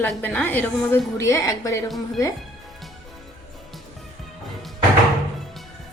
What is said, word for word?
লাগবে না, এরকম ভাবে ঘুরিয়ে একবার এরকম ভাবে